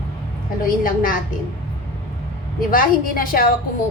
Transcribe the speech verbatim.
Haluin lang natin. Diba? Hindi na siya kumu